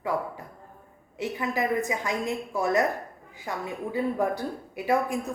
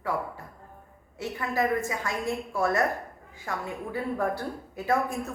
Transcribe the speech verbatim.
টপটা। এইখানটায় রয়েছে হাইনেক কলার, সামনে উডেন বাটন, এটাও কিন্তু